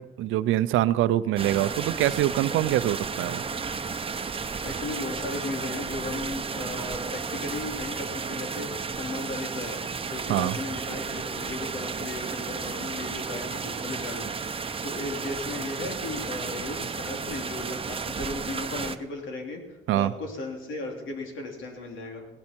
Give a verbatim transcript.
जो भी इंसान का रूप मिलेगा उसको, तो कैसे कंफर्म कैसे हो सकता है वो? एक्चुअली बहुत सारी चीज़ें हैं जो हम प्रैक्टिकली नहीं कर सकते, जैसे अननोन वेरिएबल है, तो उसके बाद हाँ। मैंने दिखाई है जीरो बराबर ए नंबर ऑफ ए टू है सभी वैल्यू। तो इस केस में ये है कि अ, वो अर्थ से ही होगा। जब हम जीरो का मल्टीपल करेंगे तो हाँ। आपको सन से अर्थ के बीच का डिस्टेंस मिल जाएगा।